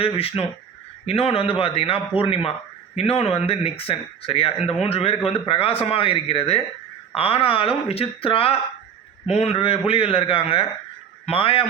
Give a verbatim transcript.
விஷ்ணு, இன்னொன்று வந்து பார்த்திங்கன்னா பூர்ணிமா, இன்னொன்று வந்து நிக்சன். சரியா, இந்த மூன்று பேருக்கு வந்து பிரகாசமாக இருக்கிறது. ஆனாலும் விசித்ரா மூன்று புலிகளில் இருக்காங்க, மாயா